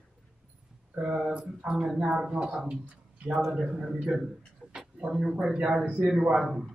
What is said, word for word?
am na ñaar ñoo xam yàlla def na li gën kon ñu koy jaale seeni waajur